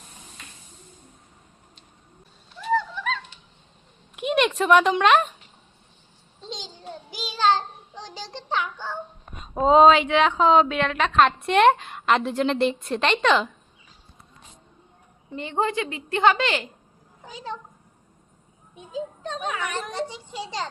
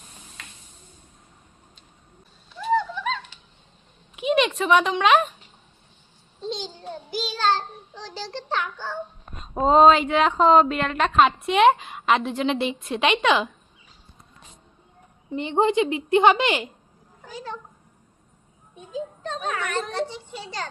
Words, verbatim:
কি দেখছো মা তোমরা? ও এই যে দেখো বিড়ালটা খাচ্ছে আর দুজনে দেখছে, তাই তো? মেঘ হয়েছে, বৃষ্টি হবে।